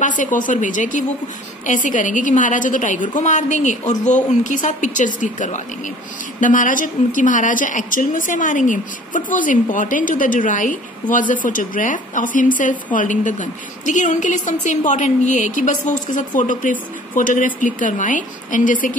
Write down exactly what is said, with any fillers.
पास एक ऑफर भेजा है कि वो ऐसे करेंगे कि महाराजा तो टाइगर को मार देंगे और वो उनके साथ पिक्चर्स क्लिक करवा देंगे। द महाराजा की महाराजा एक्चुअल में उसे मारेंगे। What was important to the जुराई was the photograph of himself holding the gun. लेकिन उनके लिए सबसे इम्पोर्टेंट ये है कि बस वो उसके साथ फोटोग्राफ फोटोग्राफ क्लिक करवाएं एंड जैसे कि